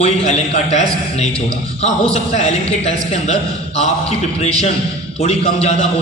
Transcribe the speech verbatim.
कोई एलेन का टेस्ट नहीं छोड़ा। हाँ, हो सकता है एलेन के टेस्ट के अंदर आपकी प्रिपरेशन थोड़ी कम ज़्यादा हो